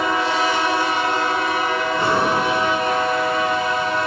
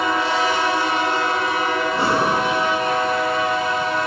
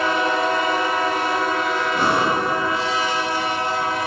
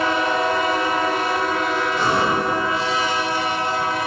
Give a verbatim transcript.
(no speech)